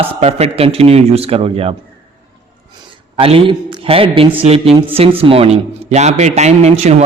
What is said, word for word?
Perfect continue use करोगे आप। Ali had been sleeping since morning, यहाँ पे टाइम मेंशन हुआ